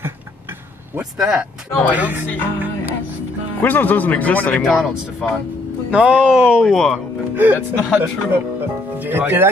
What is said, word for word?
What's that? No, I don't see. Quiznos doesn't exist anymore. McDonald's, Stefan. No! That's not true. Did, did I